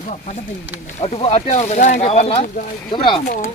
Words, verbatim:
అటు అట్టే